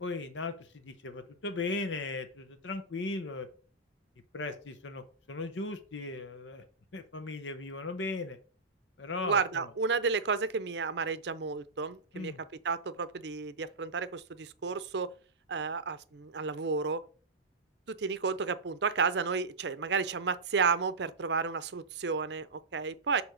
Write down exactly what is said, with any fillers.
Poi in alto si dice: "Va tutto bene, tutto tranquillo, i prezzi sono sono giusti, ehm, le famiglie vivono bene", però Guarda, insomma una delle cose che mi amareggia molto, che mi è mh, capitato proprio di di affrontare questo discorso, ehm, a s mhmm, al lavoro, tu tieni conto che appunto a casa noi, cioè magari ci ammazziamo per trovare una soluzione, okay, poi